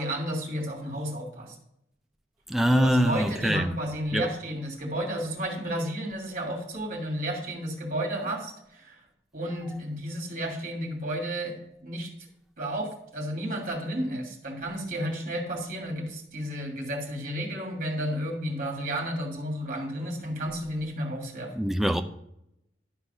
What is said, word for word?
an, dass du jetzt auf ein Haus aufpasst. Ah, also heute, okay. Die haben quasi ein leerstehendes ja. Gebäude. Also zum Beispiel in Brasilien ist es ja oft so, wenn du ein leerstehendes Gebäude hast und dieses leerstehende Gebäude nicht beauf, also niemand da drin ist, dann kann es dir halt schnell passieren, da gibt es diese gesetzliche Regelung, wenn dann irgendwie ein Brasilianer dann so und so lange drin ist, dann kannst du den nicht mehr rauswerfen. Nicht mehr raus.